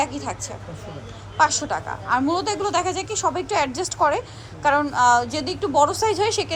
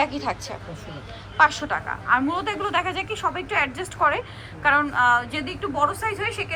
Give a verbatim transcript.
একই থাকছে পাঁচশো টাকা। আর মূলত এগুলো দেখা যায় কি সবাই একটু অ্যাডজাস্ট করে, কারণ যদি একটু বড় সাইজ হয় সেক্ষেত্রে